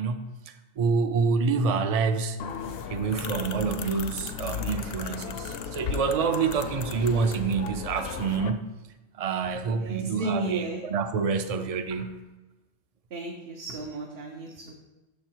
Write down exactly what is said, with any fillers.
you know, we we live our lives away from all of those um, influences. So it was lovely talking to you once again this afternoon. I hope you do Same have a here. wonderful rest of your day. Thank you so much, and you too.